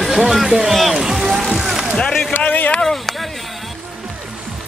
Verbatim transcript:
Punto. Jerry, Clavi,